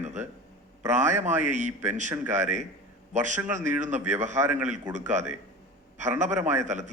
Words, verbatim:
പ്രായമായ ഈ പെൻഷൻകാരെ വർഷങ്ങൾ നീളുന്ന വ്യവഹാരങ്ങളിൽ കൊടുക്കാതെ ഭരണപരമായ തലത്തിൽ